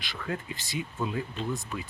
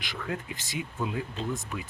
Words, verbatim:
шахед, і всі вони були збиті.